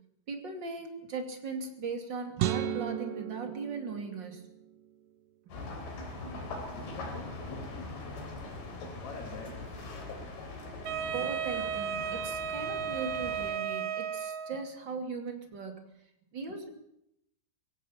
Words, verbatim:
People make judgments based on our clothing without even knowing us. Overthinking. It's kind of neutral, really. It's just how humans work. We use